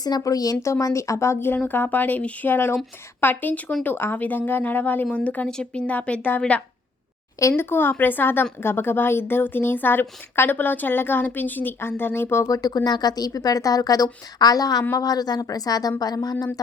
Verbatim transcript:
చేసినప్పుడు ఎంతోమంది అభాగ్యులను కాపాడే విషయాలలో పట్టించుకుంటూ ఆ విధంగా నడవాలి ముందుకని చెప్పింది ఆ పెద్దావిడ. ఎందుకు ఆ ప్రసాదం గబగబా ఇద్దరు తినేశారు. కడుపులో చల్లగా అనిపించింది. అందరినీ పోగొట్టుకున్నాక తీపి పెడతారు కదూ, అలా అమ్మవారు తన ప్రసాదం పరమాన్నం